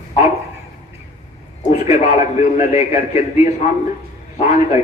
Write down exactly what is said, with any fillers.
अब उसके बालक भी उन्हें लेकर चल दिए सामने। सांझ का